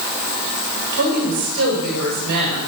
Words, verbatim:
Hogan was still a vigorous man,